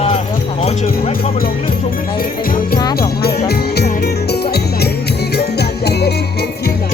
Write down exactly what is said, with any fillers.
ขอเชิญแวะเข้ามาลองเลือกชมไปบูชาดอกไม้ก่อน